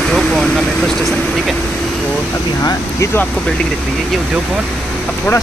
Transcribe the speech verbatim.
उद्योग भवन का मेट्रो स्टेशन, ठीक है। तो अब यहाँ ये जो आपको बिल्डिंग दिख रही है ये उद्योग भवन अब थोड़ा